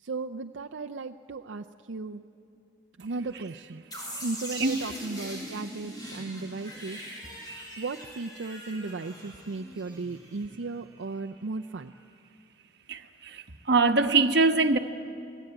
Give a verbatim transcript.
So, with that, I'd like to ask you another question. Mm, So, when we're talking about gadgets and devices, what features and devices make your day easier or more fun? Uh, the features in